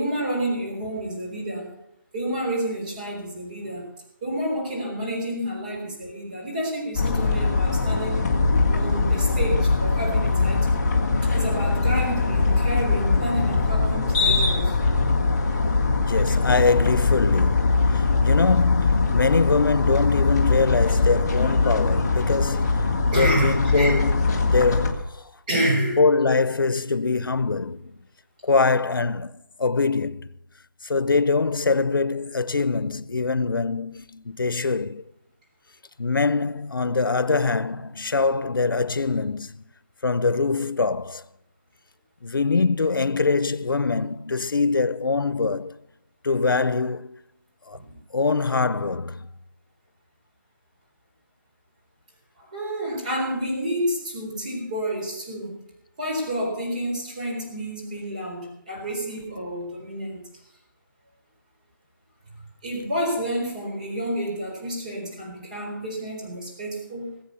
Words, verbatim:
A woman running a home is a leader. A woman raising a child is a leader. A woman working and managing her life is a leader. Leadership is not only about standing on a stage or having a title. It's about guiding, caring, planning, and helping treasures. Yes, I agree fully. You know, many women don't even realize their own power because they've been told their whole life is to be humble, quiet, and obedient. So they don't celebrate achievements even when they should. Men, on the other hand, shout their achievements from the rooftops. We need to encourage women to see their own worth, to value uh, own hard work. Hmm, and we need to teach boys too. Boys grow up thinking strength means being loud, aggressive, or dominant. If boys learn from a young age that real strength can become patient and respectful,